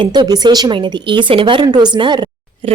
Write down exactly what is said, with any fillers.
ఎంతో విశేషమైనది. ఈ శనివారం రోజున